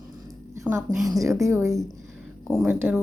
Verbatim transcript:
এখন আপনি যদি ওই কমেন্টের